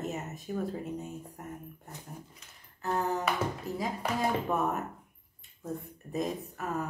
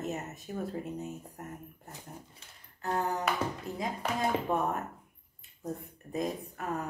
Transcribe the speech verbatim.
yeah, she was really nice and pleasant. Um, the next thing I bought was this um